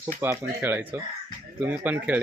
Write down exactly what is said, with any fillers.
खूप आपण खेळायचो, तुम्ही पण खेळ